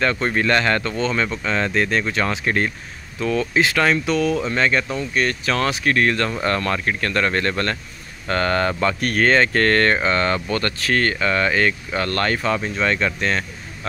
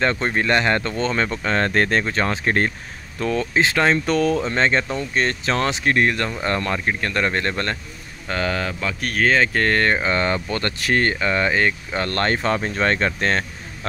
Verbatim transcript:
कोई विला है तो वो हमें दे दें कोई चांस की डील। तो इस टाइम तो मैं कहता हूँ कि चांस की डील्स मार्केट के अंदर अवेलेबल हैं। बाकी ये है कि बहुत अच्छी एक लाइफ आप इंजॉय करते हैं